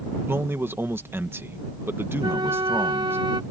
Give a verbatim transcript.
Olney was almost empty, but the Duma was thronged.